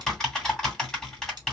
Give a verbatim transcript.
(no speech)